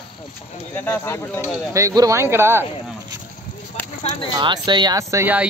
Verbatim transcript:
குரு வாங்கிக்கடா. ஆசை ஆசையா